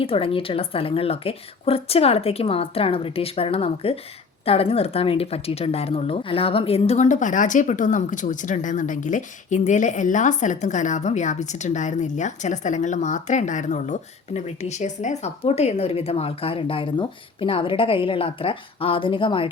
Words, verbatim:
തുടങ്ങിയിട്ടുള്ള സ്ഥലങ്ങളിലൊക്കെ കുറച്ച് കാലത്തേക്ക് മാത്രമാണ് ബ്രിട്ടീഷ് ഭരണം നമുക്ക് തടഞ്ഞു നിർത്താൻ വേണ്ടി പറ്റിയിട്ടുണ്ടായിരുന്നുള്ളൂ. കലാപം എന്തുകൊണ്ട് പരാജയപ്പെട്ടു എന്ന് നമുക്ക് ചോദിച്ചിട്ടുണ്ടെന്നുണ്ടെങ്കിൽ ഇന്ത്യയിലെ എല്ലാ സ്ഥലത്തും കലാപം വ്യാപിച്ചിട്ടുണ്ടായിരുന്നില്ല, ചില സ്ഥലങ്ങളിൽ മാത്രമേ ഉണ്ടായിരുന്നുള്ളൂ. പിന്നെ ബ്രിട്ടീഷേഴ്സിനെ സപ്പോർട്ട് ചെയ്യുന്ന ഒരുവിധം ആൾക്കാരുണ്ടായിരുന്നു. പിന്നെ അവരുടെ കയ്യിലുള്ള അത്ര ആധുനികമായിട്ട്